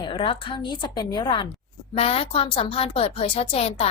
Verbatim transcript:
รักครั้งนี้จะเป็นนิรันดร์แม้ความสัมพันธ์เปิดเผยชัดเจนแต่